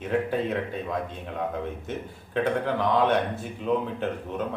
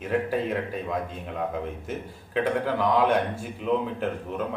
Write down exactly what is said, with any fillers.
இரட்டை இரட்டை வாத்தியங்களாக வைத்து கிட்டத்தட்ட நாலு அஞ்சு கிலோமீட்டர் தூரம்